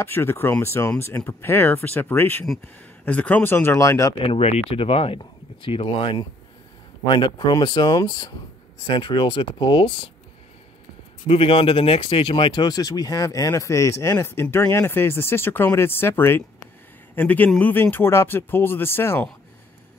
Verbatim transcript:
capture the chromosomes and prepare for separation as the chromosomes are lined up and ready to divide. You can see the line, lined up chromosomes, centrioles at the poles. Moving on to the next stage of mitosis, we have anaphase. Anaph and during anaphase, the sister chromatids separate and begin moving toward opposite poles of the cell.